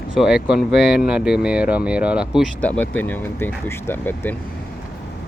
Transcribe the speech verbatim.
So aircon vent ada merah-merah lah. Push start button, yang penting push start button.